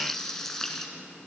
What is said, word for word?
(no speech)